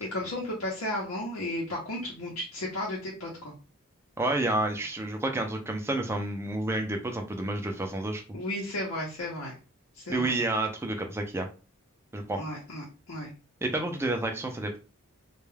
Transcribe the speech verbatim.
Et comme ça, on peut passer avant. Et par contre, bon, tu te sépares de tes potes, quoi. Ouais, il y a un- je, je crois qu'il y a un truc comme ça, mais c'est un mauvais avec des potes, c'est un peu dommage de le faire sans eux, je trouve. Oui, c'est vrai, c'est vrai. C'est Mais oui, vrai. il y a un truc comme ça qu'il y a, je crois. Ouais, ouais, ouais. Et par contre, toutes les attractions, ça dépend.